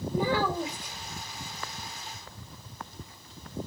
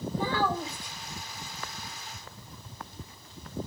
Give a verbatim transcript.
Mouse.